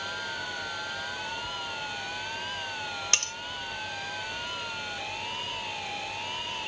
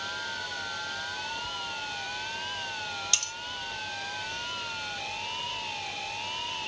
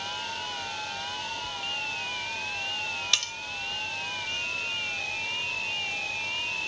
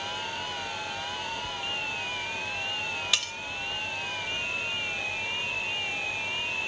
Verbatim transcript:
(no speech)